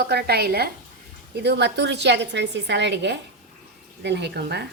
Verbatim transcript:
Coconut oil ಇದು ಮತ್ತೂ ರುಚಿಯಾಗುತ್ತೆ friends ಈ ಸಲಾಡಿಗೆ. ಇದನ್ನು ಹಾಕೊಂಬ